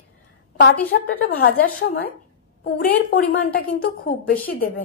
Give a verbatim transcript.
পাটিসাপটাটা ভাজার সময় পুরের পরিমাণটা কিন্তু খুব বেশি দেবেন